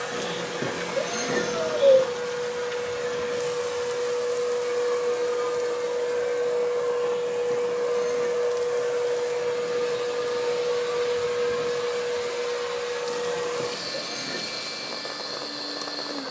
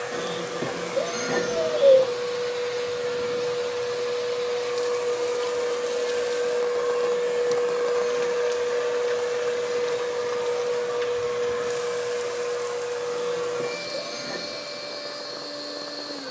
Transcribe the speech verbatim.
(no speech)